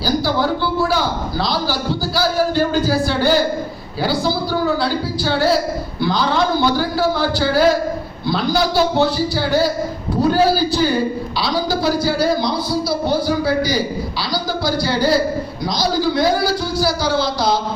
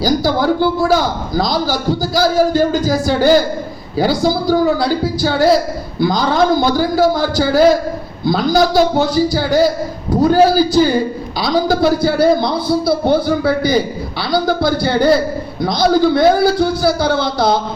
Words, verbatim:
ఎంతవరకు కూడా నాలుగు అద్భుత కార్యాలు దేవుడు చేశాడే, ఎర్ర సముద్రంలో నడిపించాడే, మారాను మధురంగా మార్చాడే, మన్నాతో పోషించాడే, పూరేళ్ళనిచ్చి ఆనందపరిచాడే, మాంసంతో భోజనం పెట్టి ఆనందపరిచాడే. నాలుగు మేళ్ళు చూసిన తర్వాత